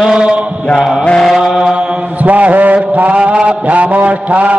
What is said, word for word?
स्वाहोष्ठाभ्यामोष्ठा